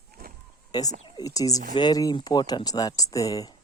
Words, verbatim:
it is very important that the